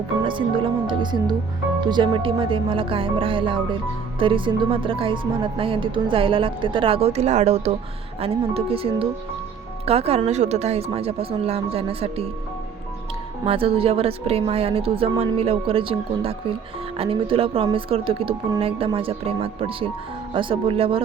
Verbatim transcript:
पुन्हा सिंधूला म्हणतो की सिंधू तुझ्या मिठीमध्ये मला कायम राहायला आवडेल. तरी सिंधू मात्र काहीच म्हणत नाही आणि तिथून जायला लागते. तर राघव तिला अडवतो आणि म्हणतो की सिंधू का कारण शोधत आहेस माझ्यापासून लांब जाण्यासाठी. माझं तुझ्यावरच प्रेम आहे आणि तुझं मन मी लवकरच जिंकून दाखवेल आणि मी तुला प्रॉमिस करतो की तू पुन्हा एकदा माझ्या प्रेमात पडशील. असं बोलल्यावर